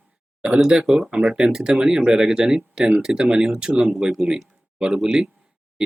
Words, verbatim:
তাহলে দেখো আমরা ট্যান থিটা মানি আমরা এর আগে জানি ট্যান থিটা মানি হচ্ছে লম্ব বাই ভূমি। বড় বলি